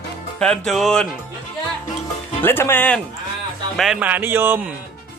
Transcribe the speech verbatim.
เพิ่มทุนเลตเทอร์แมนแบรนด์มหานิยม